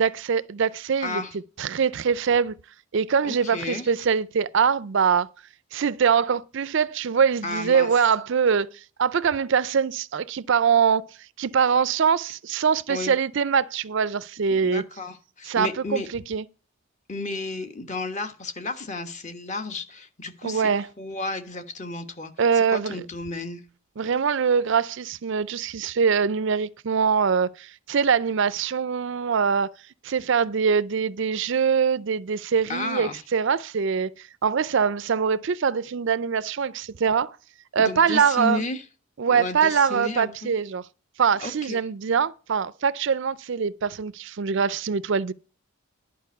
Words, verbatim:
d'accès d'accès, il Ah. était très, très faible et comme j'ai pas pris OK. spécialité art, bah, c'était encore plus faible, tu vois? Ils se Ah disaient: «Ouais, un mince. peu, heu, un peu comme une personne s qui part en qui part en sciences sans Oui. spécialité maths», tu vois? Genre c'est D'accord. c'est un Mais peu mais compliqué. mais dans l'art, parce que l'art, c'est assez large. Du coup, c'est Ouais. quoi exactement toi? C'est Heu, quoi ton vrai domaine? vraiment le graphisme, tout ce qui se fait, heu, numériquement, heu, tu sais l'animation, heu, tu sais faire des, heu, des des jeux, des des séries et Ah! cetera. C'est en vrai ça m ça m'aurait plu faire des films d'animation et cetera. Heu, Donc pas l'art, heu dessiner? ouais, Ouais, pas l'art, heu, dessiner un peu? papier genre. Enfin si, OK. j'aime bien, enfin factuellement, tu sais les personnes qui font du graphisme et tout, elles d